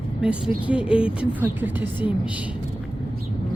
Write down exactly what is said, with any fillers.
Mesleki Eğitim Fakültesiymiş.